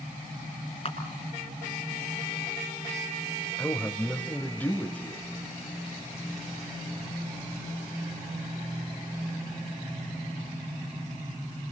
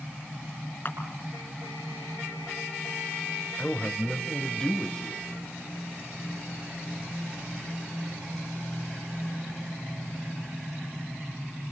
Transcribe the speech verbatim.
I will have nothing to do with you.